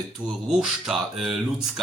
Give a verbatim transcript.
tłuszcza ludzka